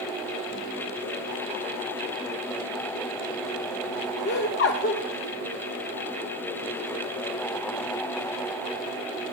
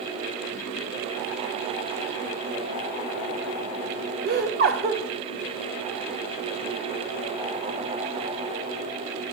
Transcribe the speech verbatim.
(no speech)